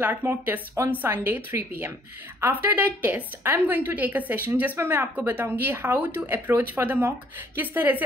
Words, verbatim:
Flat mock test on Sunday three P M. After that test I am going to take a session जिसमें मैं आपको बताऊंगी how to approach for the mock, किस तरह से